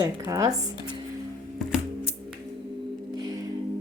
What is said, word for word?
przekaz.